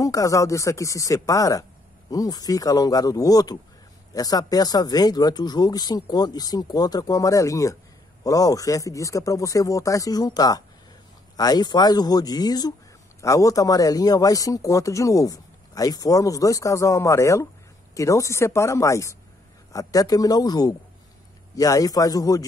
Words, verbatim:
Um casal desse aqui se separa, um fica alongado do outro, essa peça vem durante o jogo e se encontra, e se encontra com a amarelinha. Olha lá, ó, o chefe disse que é para você voltar e se juntar. Aí faz o rodízio, a outra amarelinha vai e se encontra de novo. Aí forma os dois casal amarelo que não se separa mais, até terminar o jogo. E aí faz o rodízio.